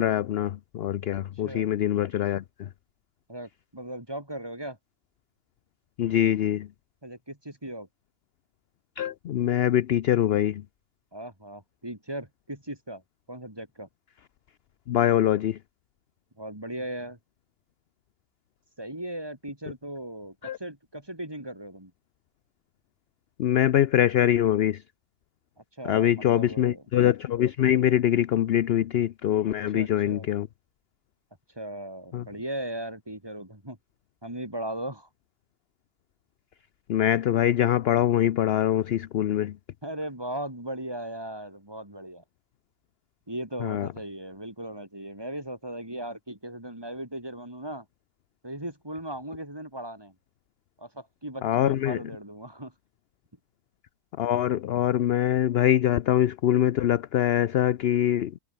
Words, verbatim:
रहा है अपना। और क्या, अच्छा। उसी में दिन भर चला जाता है। अच्छा, मतलब जॉब कर रहे हो क्या? जी जी। अच्छा, किस चीज़ की जॉब? मैं अभी टीचर हूँ भाई। हाँ हाँ, टीचर किस चीज़ का? कौन सब्जेक्ट का? बायोलॉजी। बहुत बढ़िया यार। सही है यार, टीचर तो कब से कब से टीचिंग कर रहे हो तुम? मैं भाई फ्रेशर ही हूँ अभी। अच्छा, अभी चौबीस में मतलब। दो हज़ार चौबीस में ही मेरी डिग्री कंप्लीट हुई थी, तो मैं अच्छा अभी अच्छा। ज्वाइन किया हूँ। अच्छा, हाँ। बढ़िया है यार, टीचर हो तो हमें भी पढ़ा दो। मैं तो भाई जहाँ पढ़ा हूँ वहीं पढ़ा रहा हूँ, उसी स्कूल में। अरे बहुत बढ़िया यार, बहुत बढ़िया। ये तो होना हाँ। चाहिए, बिल्कुल होना चाहिए। मैं भी सोचता था कि यार कि किसी दिन मैं भी टीचर बनूँ ना, तो इसी स्कूल में आऊंगा किसी दिन पढ़ाने, और सबकी बच्चों और के मैं हाथ उधेड़ दूंगा। और और मैं भाई जाता हूँ स्कूल में तो लगता है ऐसा कि